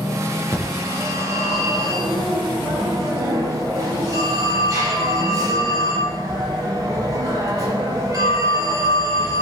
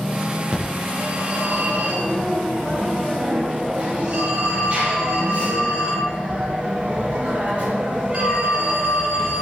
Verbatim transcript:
(no speech)